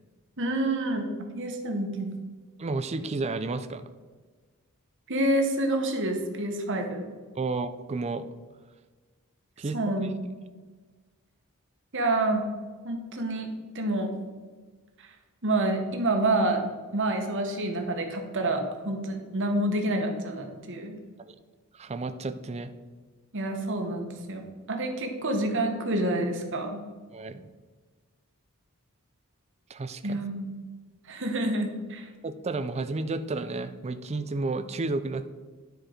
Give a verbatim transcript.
음, 피에스 でもいける。今欲しい機材ありますか？ ピーエス が欲しいです。ピーエスファイブ。お僕も そ ピーエスファイブ ですう。ね。いやー、本当に、でも、まあ、今まあ、まあ、忙しい中で買ったら、本当に何もできなくなっちゃうなっていう。ハマっちゃってね。いや、そうなんですよ。あれ結構時間食うじゃないですか。はい。確いや。かに。だったらもう始めちゃったらね、もう一日もう中毒になって